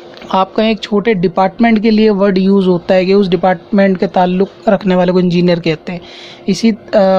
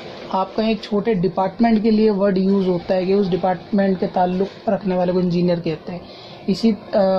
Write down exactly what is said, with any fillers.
आपका एक छोटे डिपार्टमेंट के लिए वर्ड यूज़ होता है कि उस डिपार्टमेंट के ताल्लुक़ रखने वाले को इंजीनियर कहते हैं। इसी